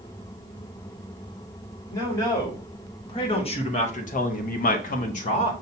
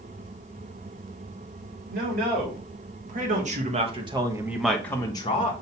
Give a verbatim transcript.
No, no. Pray don't shoot him after telling him he might come and try.